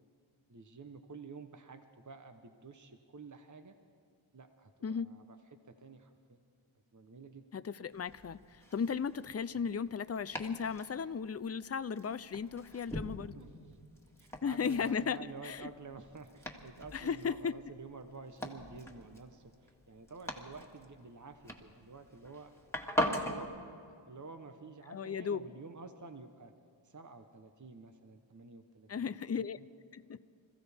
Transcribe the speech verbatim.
للجيم كل يوم بحاجته بقى بالدش بكل حاجة، لأ هتبقى اهم. هابقى في حتة تاني حرفيًا، هتبقى جميلة جدًا. هتفرق معاك فعلًا. طب أنت ليه ما بتتخيلش إن اليوم تلاتة وعشرين ساعة مثلًا وال والساعة الأربعة وعشرين تروح فيها الgym برضه؟ عارف اللي هو يعني بقى اللي هو يتأقلم يتأقلم إن هو خلاص اليوم أربعة وعشرين وبيزنق نفسه، يعني طبعًا الوقت الج بالعافية كده، الوقت اللي هو اللي هو ما فيش عارف هو يا الأغلب دوب. اليوم أصلًا يبقى سبعة وتلاتين مثلًا، تمانية وتلاتين ياه!